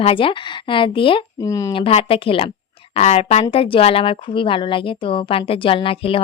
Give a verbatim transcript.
ভাজা দিয়ে ভাতটা খেলাম। আর পান্তার জল আমার খুবই ভালো লাগে, তো পান্তার জল না খেলে